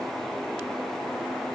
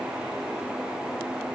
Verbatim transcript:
(no speech)